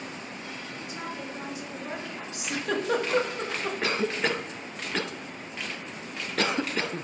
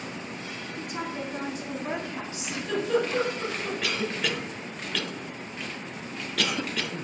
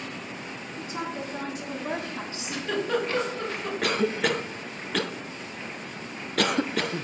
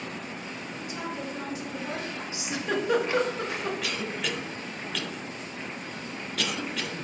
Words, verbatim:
Time to go into the workhouse.